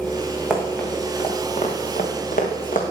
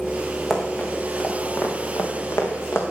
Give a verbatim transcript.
(no speech)